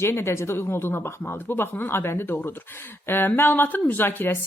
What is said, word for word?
C nə dərəcədə uyğun olduğuna baxmalıdır. Bu baxımdan A bəndi doğrudur. E, məlumatın müzakirəsi